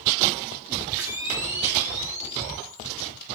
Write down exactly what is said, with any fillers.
(no speech)